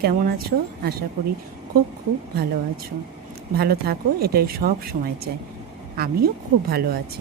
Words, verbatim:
কেমন আছো? আশা করি খুব খুব ভালো আছো। ভালো থাকো, এটাই সব সময় চাই। আমিও খুব ভালো আছি।